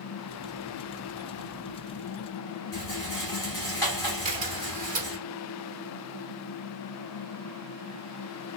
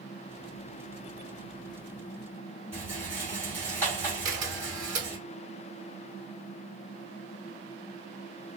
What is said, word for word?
(no speech)